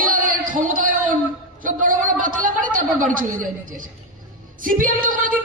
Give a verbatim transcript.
ক্ষমতায়ন সব বড় বড় বাতলা মারে তারপর বাড়ি চলে যায় নিজের। সিপিএম তো